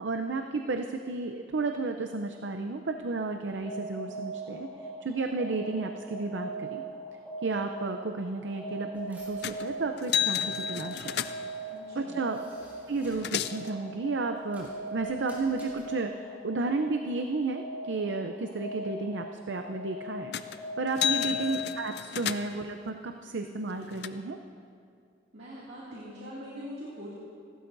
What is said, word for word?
और मैं आपकी परिस्थिति थोड़ा-थोड़ा तो समझ पा रही हूँ, पर थोड़ा और गहराई से ज़रूर समझते हैं। चूँकि आपने डेटिंग ऐप्स की भी बात करी कि आपको कहीं न कहीं अकेलापन महसूस होता है, तो आपको एक साथी की तलाश है। अच्छा, ये ज़रूर पूछना चाहूँगी आप अ, वैसे तो आपने मुझे कुछ उदाहरण भी दिए ही हैं कि अ, किस तरह के डेटिंग ऐप्स पे आपने देखा है। पर आप ये डेटिंग ऐप्स जो हैं, वो लगभग कब से इस्तेमाल कर रही हैं? मैं हाँ, तीन चार महीने हो चुके हो